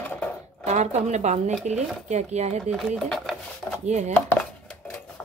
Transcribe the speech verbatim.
तार को हमने बांधने के लिए क्या किया है देख लीजिए, ये है